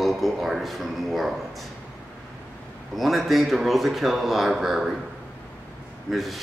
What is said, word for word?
local artists from New Orleans. I want to thank the Rosa Kelly Library, Missus